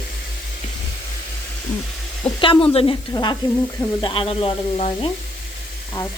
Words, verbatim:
কেমন জানি একটা লাগে মুখের মধ্যে, আড়ালো আড়ালো লাগে। আর